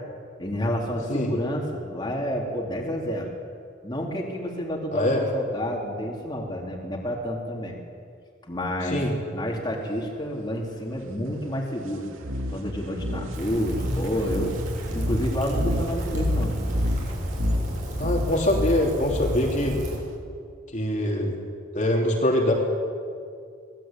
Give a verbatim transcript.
Em relação à Sim. segurança, lá é, pô, dez a zero. Não que aqui você vai toda Ah, hora ser é? assaltado, não tem isso não, cara, né? Não é pra tanto também. Mas Sim. na estatística, lá em cima é muito mais seguro. Quando de noite na rua, porra, eu, inclusive lá não tem nada disso não. Ah, bom saber, bom saber que, que é uma das prioridades.